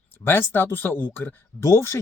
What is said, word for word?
без статуса Укр довше,